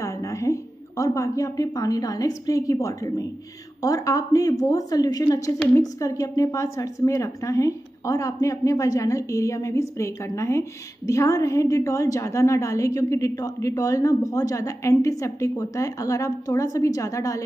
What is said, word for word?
डालना है और बाकी आपने पानी डालना है स्प्रे की बॉटल में, और आपने वो सोल्यूशन अच्छे से मिक्स करके अपने पास सर्च में रखना है और आपने अपने वजाइनल एरिया में भी स्प्रे करना है। ध्यान रहे डिटॉल ज़्यादा ना डालें, क्योंकि डिटॉल डिटॉल ना बहुत ज़्यादा एंटीसेप्टिक होता है। अगर आप थोड़ा सा भी ज़्यादा डालें